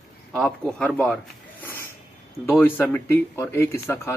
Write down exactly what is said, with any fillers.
आपको हर बार दो हिस्सा मिट्टी और एक हिस्सा खाद